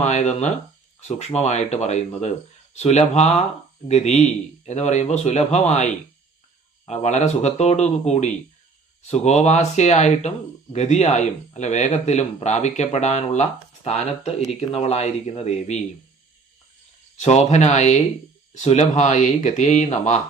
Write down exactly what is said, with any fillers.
ആയതെന്ന് സൂക്ഷ്മമായിട്ട് പറയുന്നത്. സുലഭാഗതി എന്ന് പറയുമ്പോൾ സുലഭമായി വളരെ സുഖത്തോടു കൂടി സുഖോപാസ്യയായിട്ടും ഗതിയായും അല്ല വേഗത്തിലും പ്രാപിക്കപ്പെടാനുള്ള സ്ഥാനത്ത് ഇരിക്കുന്നവളായിരിക്കുന്ന ദേവി. ശോഭനായൈ സുലഭായൈ ഗതിയൈ നമഃ.